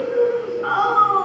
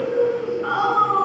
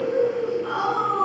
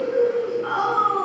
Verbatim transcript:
Oh!